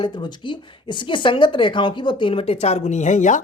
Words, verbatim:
त्रिभुज की इसकी संगत रेखाओं की वो तीन बटे चार गुनी है या